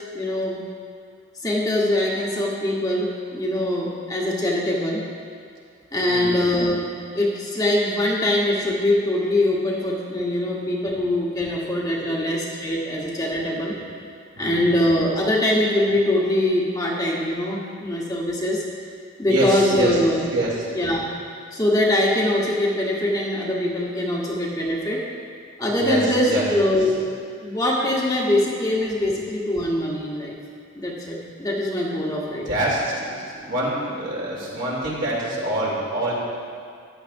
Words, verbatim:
you know, centers where I can serve people, you know, as a charitable. And uh, it's like one time it should be totally open for uh, you know people who can afford at a less rate as a charitable, and uh, other time it will be totally part time, you know, my services, Yes, because yes, uh, yes. yeah, so that I can also get benefit and other people can also get benefit. Other than Yes, this, exactly. uh, what is my basic aim is basically to earn money in life. That's it. That is my goal of life. That's one uh, one thing that is all all